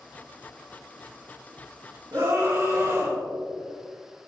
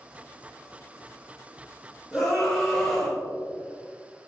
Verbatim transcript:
(no speech)